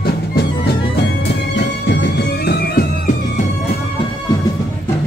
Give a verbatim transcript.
(no speech)